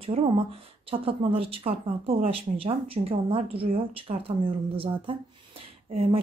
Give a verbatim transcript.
diyorum ama çatlatmaları çıkartmakla uğraşmayacağım. Çünkü onlar duruyor. Çıkartamıyorum da zaten. E,